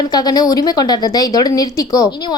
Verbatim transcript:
உரிமை கொண்டாடுறத இதோட நிறுத்திக்கோ. இனி